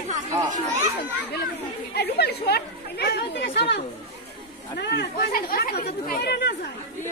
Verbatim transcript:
Rupali shot